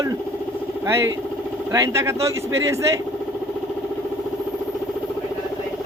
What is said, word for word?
Kay thirty ka to experience eh.